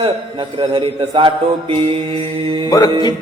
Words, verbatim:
नक्र धरीत साटोपी. बरं